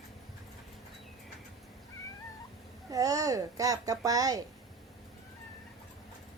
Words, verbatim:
เออกราบกลับไป